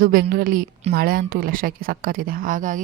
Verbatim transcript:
ಇದು ಬೆಂಗಳೂರಲ್ಲಿ ಮಳೆ ಅಂತೂ ಇಲ್ಲ, ಶೆಕೆ ಸಕ್ಕತ್ತಿದೆ. ಹಾಗಾಗಿ